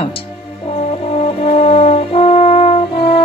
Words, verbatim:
out.